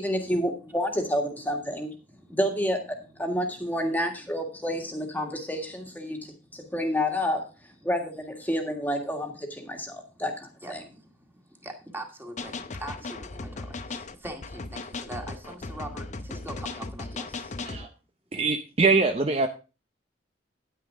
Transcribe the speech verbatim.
even if you want to tell them something, there'll be a, a much more natural place in the conversation for you to, to bring that up, rather than it feeling like, oh, I'm pitching myself, that kind of yeah. thing. Yeah, absolutely. Absolutely. Thank you. Thank you for that. I saw Mister Robert, is he still coming off the mic? Yeah, yeah. Let me ask.